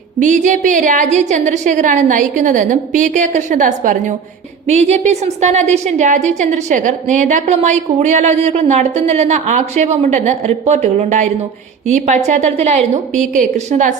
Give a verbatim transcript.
B J പിയെ Rajeev ചന്ദ്രശേഖറാണ് നയിക്കുന്നതെന്നും P K Krishnadas പറഞ്ഞു. B J P സംസ്ഥാന അധ്യക്ഷൻ രാജീവ് ചന്ദ്രശേഖർ നേതാക്കളുമായി കൂടിയാലോചനകൾ നടത്തുന്നില്ലെന്ന ആക്ഷേപമുണ്ടെന്ന് റിപ്പോർട്ടുകളുണ്ടായിരുന്നു. ഈ പശ്ചാത്തലത്തിലായിരുന്നു പി കെ കൃഷ്ണദാസ്